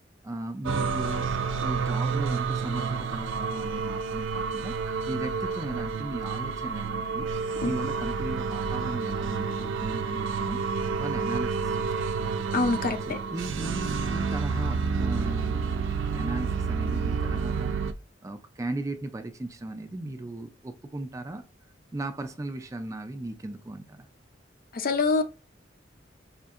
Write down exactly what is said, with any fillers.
ఆహ్, మీరు మీ జాబ్‌లో ఎంత సమర్థవంతంగా ఉన్నారనేది మాత్రమే కాకుండా, మీ వ్యక్తిత్వం ఎలా అంటే, మీ ఆలోచనలు ఎలాంటివి, మీ వల్ల కంపెనీలో వాతావరణం ఎలా ఉండేది అనేది మొత్తం వాళ్ళు అనాలిసిస్ చేస్తారు. అవును. కరెక్టే. ఈ ఈ తరహా ఆహ్, అనాలిసిస్ అనేది ఈ తరహా ఆహ్, ఒక క్యాండిడేట్‌ని పరీక్షించడం అనేది మీరు ఒప్పుకుంటారా? నా పర్సనల్ విషయాలు నావి నీకెందుకు అంటారా? అసలు